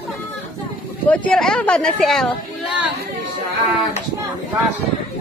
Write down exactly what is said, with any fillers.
Bocil El, mana si El? Pulang.